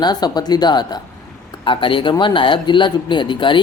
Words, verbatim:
ના શપથ લીધા હતા. આ કાર્યક્રમમાં નાયબ જિલ્લા ચૂંટણી અધિકારી